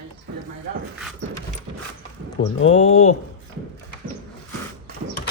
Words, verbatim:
ผลโอ้